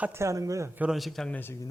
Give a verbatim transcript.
파티하는 거예요. 결혼식, 장례식이나.